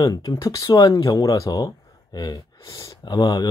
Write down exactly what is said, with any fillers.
좀 특수한 경우라서 예, 아마